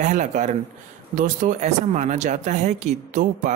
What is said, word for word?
पहला कारण दोस्तों, ऐसा माना जाता है कि दो